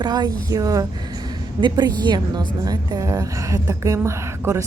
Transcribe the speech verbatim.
вкрай неприємно, знаєте, таким користуватися.